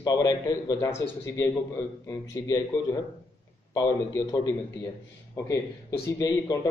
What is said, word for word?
Power act है जहाँ से इसको सीबीआई को सीबीआई को जो है पावर मिलती है, अथॉरिटी मिलती है। ओके, तो सीबीआई काउंटर